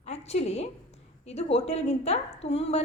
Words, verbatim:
actually ಇದು ಹೋಟೆಲ್ಗಿಂತ ತುಂಬ